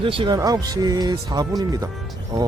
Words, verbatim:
현재 시간 아홉 시 사 분입니다. 어,